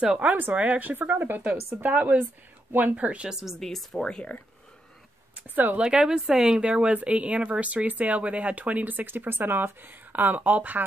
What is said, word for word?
So I'm sorry, I actually forgot about those. So that was one purchase, was these four here. So like I was saying, there was a anniversary sale where they had twenty to sixty percent off um, all past